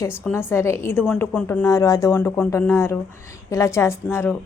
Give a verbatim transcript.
చేసుకున్నా సరే ఇది వండుకుంటున్నారు అది వండుకుంటున్నారు ఇలా చేస్తున్నారు